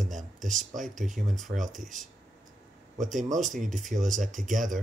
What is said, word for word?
in them, despite their human frailties. What they mostly need to feel is that together,